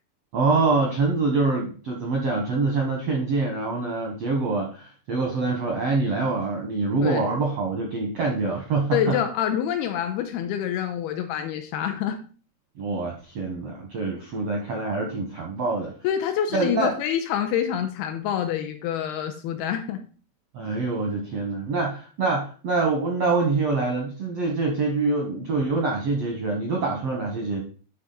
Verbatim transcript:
哦，臣子就是就怎么讲，臣子向他劝谏，然后呢，结果结果苏丹说，哎，你来玩儿，你如果玩对儿不好，我就给你干掉，是对，就吧？啊，如果你完不成这个任务，我就把你杀了。我天呐，这苏丹看来还是挺残暴的。对，他就是一个那那非常非常残暴的一个苏丹。哎呦我的天呐，那那那我那问题又来了，这这这结局有就有哪些结局啊？你都打出了哪些结